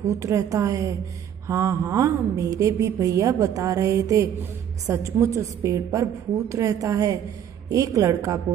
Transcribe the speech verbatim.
भूत रहता है। हाँ हाँ, मेरे भी भैया बता रहे थे, सचमुच उस पेड़ पर भूत रहता है। एक लड़का बोला,